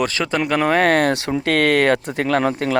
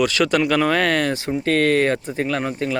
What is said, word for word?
ವರ್ಷ ತನಕನೂ ಶುಂಠಿ ಹತ್ತು ತಿಂಗಳು ಹನ್ನೊಂದು ತಿಂಗಳು